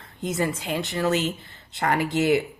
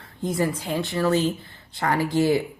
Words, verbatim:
he's intentionally trying to get